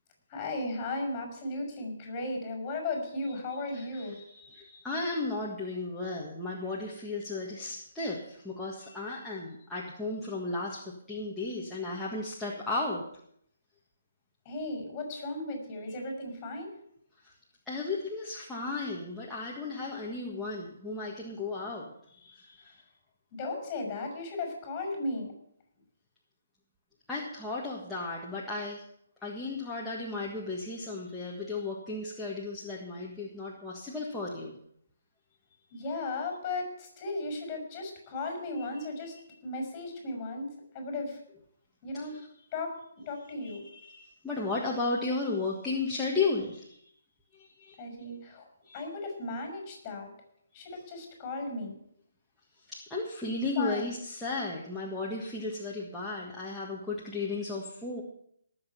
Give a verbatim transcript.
Hi, I'm absolutely great. And what about you? How are you? I am not doing well. My body feels very stiff because I am at home from last fifteen days and I haven't stepped out. Hey, what's wrong with you? Is everything fine? Everything is fine, but I don't have anyone whom I can go out. Don't say that. You should have called me. I thought of that, but I again thought that you might be busy somewhere with your working schedules that might be not possible for you. Yeah, but still, you should have just called me once or just messaged me once. I would have, you know, talked talk to you. But what about your working schedule? I, I would have managed that. You should have just called me. I'm feeling very Fine. sad. My body feels very bad. I have a good cravings of food.